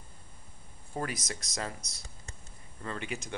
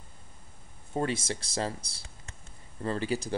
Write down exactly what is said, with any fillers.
forty-six cents. Remember, to get to the